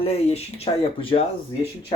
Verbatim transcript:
Yeşil çay yapacağız. Yeşil çay